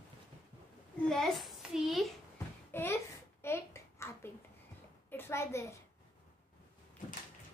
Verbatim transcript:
Let's see if it happened. It's right there.